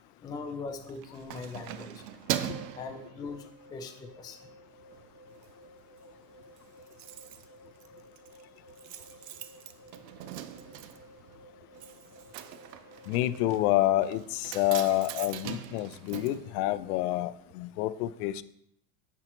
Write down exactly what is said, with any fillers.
Now you are speaking my language. I am a huge pastry person. Me too. Uh, it's uh, a weakness. Do you have uh, go-to pastry?